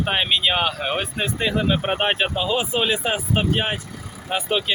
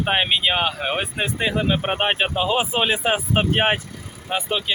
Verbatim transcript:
Та міні-агри. Ось не встигли ми продати одного соліса сто п'ять на сто